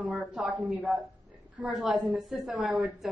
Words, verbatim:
When we're talking to me about commercializing the system, I would